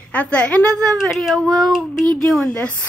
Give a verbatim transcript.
At the end of the video, we'll be doing this.